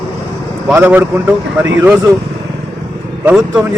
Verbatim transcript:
బాధపడుకుంటూ మరి ఈరోజు ప్రభుత్వం